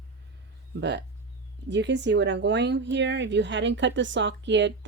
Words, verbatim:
But you can see what I'm going here. If you hadn't cut the sock yet,